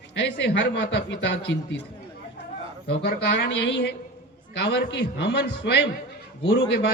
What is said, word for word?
ऐसे हर माता पिता चिंतित है। तो कारण यही है कावर कि हमन स्वयं गुरु के बाद